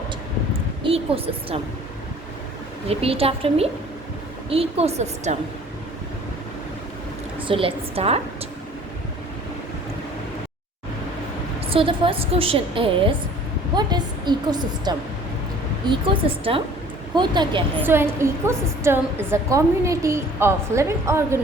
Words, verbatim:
ecosystem. Repeat after me. Ecosystem. So let's start. So the first question is, what is ecosystem? Ecosystem होता क्या है? So an ecosystem is a community of living organisms